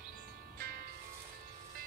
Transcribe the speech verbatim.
(no speech)